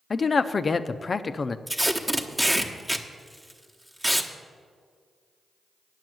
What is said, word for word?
I do not forget the practical ne-